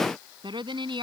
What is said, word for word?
Better than any